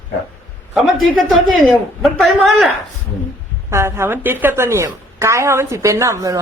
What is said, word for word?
ครับถ้ามันติดกับตัวนี้เนี่ยมันไปมาล่ะถ้าถ้ามันติดกับตัวนี้กายเขามันสิเป็นน้ำเลย